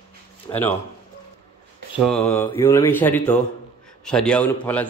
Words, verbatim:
ano. So, yung lamesa dito, sa Diao na pala